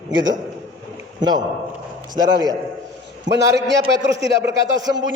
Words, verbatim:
Gitu? No. Saudara lihat. Menariknya Petrus tidak berkata sembunyi